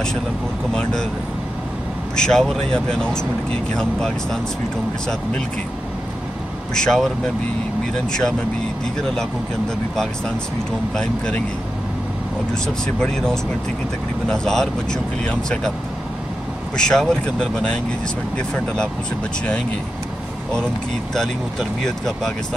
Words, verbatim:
माशाल्लाह core commander Peshawar ने यहाँ पे अनाउंसमेंट की कि हम पाकिस्तान स्वीट होम के साथ मिल के पेशावर में भी, मीरन शाह में भी, दीगर इलाकों के अंदर भी पाकिस्तान स्वीट होम कायम करेंगे। और जो सबसे बड़ी अनाउंसमेंट थी कि तकरीबन हज़ार बच्चों के लिए हम सेटअप पेशावर के अंदर बनाएंगे, जिसमें डिफरेंट इलाकों से बच्चे आएंगे और उनकी तालीम और तरबियत का पाकिस्तान